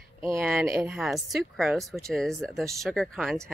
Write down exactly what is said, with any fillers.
and it has sucrose, which is the sugar content